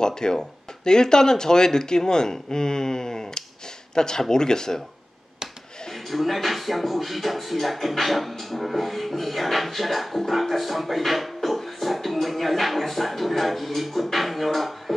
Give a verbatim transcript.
같아요. 근데 일단은 저의 느낌은 음... 일단 잘 모르겠어요.